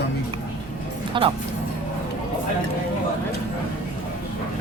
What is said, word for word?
Sarap.